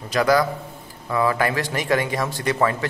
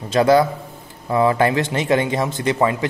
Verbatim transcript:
ज़्यादा time waste नहीं करेंगे, हम सीधे पॉइंट पे